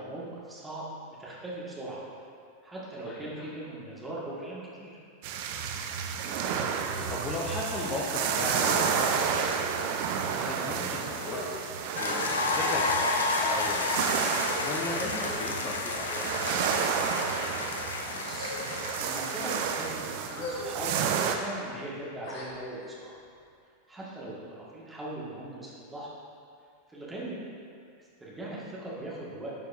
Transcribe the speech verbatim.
موقف صعب بتختفي بسرعة حتى لو كان في بينهم هزار أو كلام كتير. طب ولو حصل موقف فعلا تفتكر أو ولا لازم بيحصل فيه أحيانا إن هي ترجع زي الأول بسرعة حتى لو الطرفين حاولوا إن هم يصلحوا. في الغالب استرجاع الثقة بياخد وقت